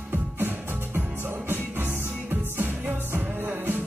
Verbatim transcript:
Don't keep your secrets in yourself.